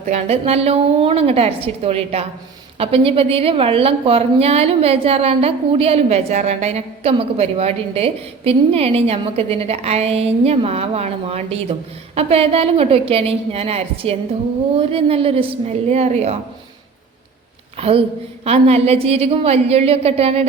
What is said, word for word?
കണ്ട് നല്ലോണം ഇങ്ങോട്ട് അരച്ചെടുത്തോളിട്ടാ. അപ്പം ഇനിയിപ്പോൾ ഇതിൽ വെള്ളം കുറഞ്ഞാലും ബേജാറാണ്ട, കൂടിയാലും ബേജാറാണ്ട, അതിനൊക്കെ നമുക്ക് പരിപാടി ഉണ്ട്. പിന്നെയാണ് നമുക്ക് ഇതിനൊരു അയഞ്ഞ മാവാണ് മാണ്ടിയതും. അപ്പോൾ ഏതായാലും ഇങ്ങോട്ട് വയ്ക്കുകയാണ് ഞാൻ അരച്ച്. എന്തോ ഒരു നല്ലൊരു സ്മെല്ല് അറിയോ, അത് ആ നല്ല ജീരകം വലിയുള്ളിയൊക്കെ ഇട്ടാണ്